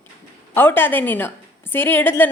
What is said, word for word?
Out ಆದೆ ನೀನು. ಸೀರೆ ಹಿಡಿದ್ಲು